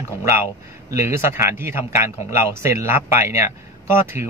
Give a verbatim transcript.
ของเราหรือสถานที่ทำการของเราเซ็นรับไปเนี่ยก็ถือ